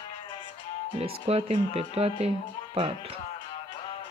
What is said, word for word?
Le scoatem pe toate patru.